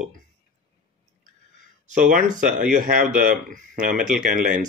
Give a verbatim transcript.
So once uh, you have the uh, metal can lines,